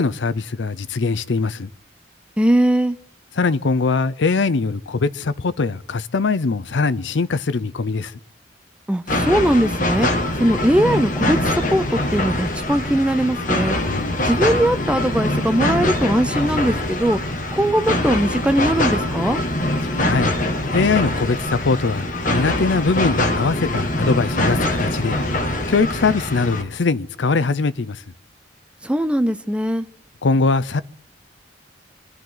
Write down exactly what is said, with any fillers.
のサービスが実現しています。えー、さらに今後は エーアイ による個別サポートやカスタマイズもさらに進化する見込みです。あ、そうなんですね。その エーアイ の個別サポートっていうのが一番気になりますね。自分に合ったアドバイスがもらえると安心なんですけど、今後もっと身近になるんですか？はい、エーアイ の個別サポートは苦手な部分に合わせたアドバイスを出す形で、教育サービスなどですでに使われ始めています。そうなんですね。今後はさ